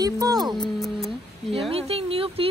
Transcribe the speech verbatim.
People, yeah. You're meeting new people.